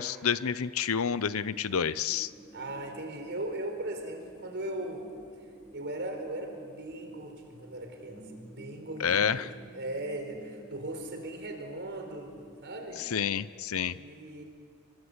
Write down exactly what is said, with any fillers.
dois mil e vinte e um, dois mil e vinte e dois. Ah, entendi. Eu, eu, por exemplo, quando eu eu era eu era bem gordinho quando eu era criança, bem gordinho É, mesmo. É, do rosto ser bem redondo, sabe? sim, sim. E